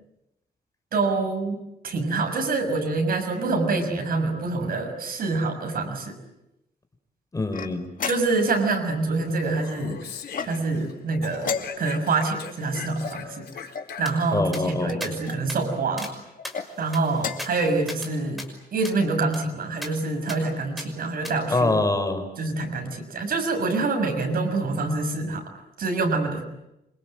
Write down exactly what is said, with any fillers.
都挺好，就是我觉得应该说不同背景的他们有不同的示好的方式。嗯就是像像可能昨天这个他是他是那个可能花钱是他示好的方式，然后之前有一个是可能送花，然后还有一个就是因为这边很多钢琴嘛，他就是他会弹钢琴，然后他就带我去就是弹钢琴这样，就是我觉得他们每个人都用不同的方式示好，就是用他们的